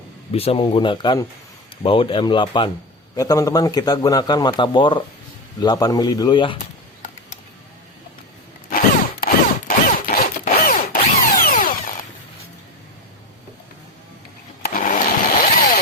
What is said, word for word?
bisa menggunakan baut M delapan. Ya teman-teman, kita gunakan mata bor delapan mili dulu ya.